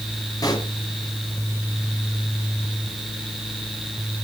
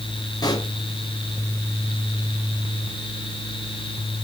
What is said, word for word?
(no speech)